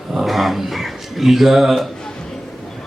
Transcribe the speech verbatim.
ಈಗ